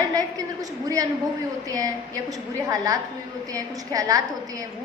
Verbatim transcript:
life के अंदर कुछ बुरे अनुभव हुए होते हैं या कुछ बुरे हालात हुए होते हैं, कुछ ख्यालात होते हैं, वो